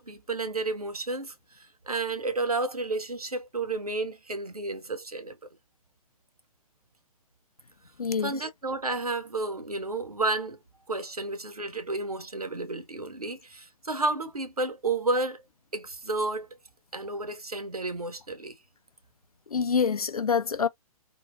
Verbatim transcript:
people and their emotions, and it allows relationship to remain healthy and sustainable. So on Yes. this note, I have um, you know one question which is related to emotional availability only. So how do people over exert and overextend their emotionally? Yes, that's